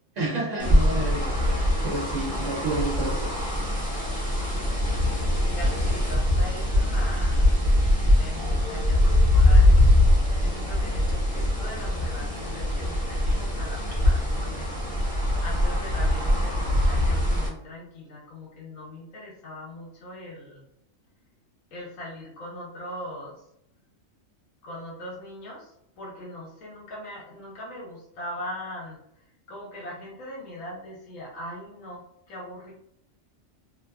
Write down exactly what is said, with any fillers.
Iya, bener sih, betul betul. Yang di Jogja itu lah, yang misalnya makan, itu kan ada Jogja itu kan namanya dan jadi para preparaciones. Antes de la agencia tributaria sí muy tranquila, como que no me interesaba mucho el, el salir con otros, con otros niños, porque no sé, nunca me, nunca me gustaban, como que la gente de mi edad decía, ay no, qué aburrido.